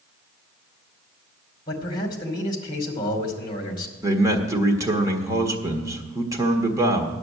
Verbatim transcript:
But perhaps the meanest case of all was the northern. They met the returning husbands, who turned about